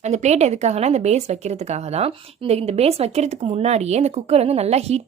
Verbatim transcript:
அந்த பிளேட் எதுக்காகனா இந்த பேஸ் வைக்கிறதுக்காக தான். இந்த இந்த பேஸ் வைக்கிறதுக்கு முன்னாடியே இந்த குக்கர் வந்து நல்லா ஹீட்